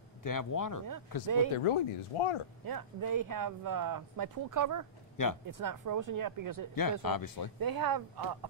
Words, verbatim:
to have water. Because yeah. what they really need is water. Yeah, they have uh, my pool cover. Yeah. It's not frozen yet because it. Yeah, obviously. They have uh, a